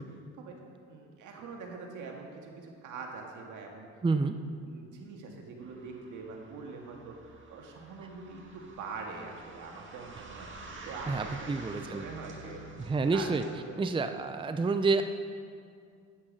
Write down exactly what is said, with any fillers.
তবে উম এখনো দেখা যাচ্ছে এমন কিছু, কিছু কাজ আছে বা এমন কিছু হুম, হুম। উম জিনিস আছে যেগুলো দেখলে বা করলে হয়তো অ সহানুভূতি একটু বাড়ে আসলে। আমার যেমন মনে হয়। তো হ্যাঁ, আপনি আপনার কি ঠিক বলেছেন। মনে হয় সেরকম কিছু হ্যাঁ, কাজ? নিশ্চয়ই, নিশ্চয়ই। আ ধরুন যে